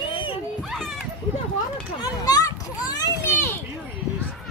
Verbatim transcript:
Where'd that water come from? I'm not climbing!